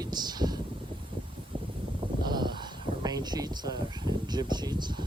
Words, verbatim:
uh, our main sheets uh, and jib sheets.